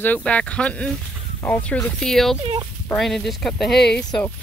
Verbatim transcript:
Out back hunting all through the field. Brian had just cut the hay, so